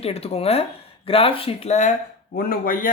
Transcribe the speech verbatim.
எடுத்துக்கோங்க. கிராஃப் ஷீட்டில் ஒன்று ஒய்யா